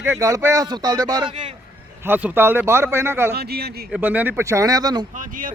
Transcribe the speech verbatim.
ਕਿ ਗੱਲ ਪਿਆ ਹਸਪਤਾਲ ਦੇ ਬਾਹਰ ਹਸਪਤਾਲ ਦੇ ਬਾਹਰ ਪਏ ਨਾ ਗੱਲ। ਹਾਂਜੀ ਹਾਂਜੀ ਇਹ ਬੰਦਿਆਂ ਦੀ ਪਛਾਣ ਆ ਤੁਹਾਨੂੰ? ਹਾਂਜੀ